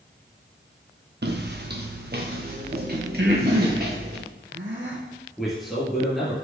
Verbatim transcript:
With so good a memory.